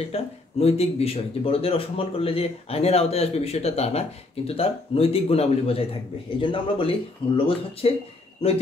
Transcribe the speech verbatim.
একটা নৈতিক বিষয় যে বড়দের অসম্মান করলে যে আইনের আওতায় আসবে বিষয়টা তা না, কিন্তু তার নৈতিক গুণাবলী বজায় থাকবে। এই জন্য আমরা বলি মূল্যবোধ হচ্ছে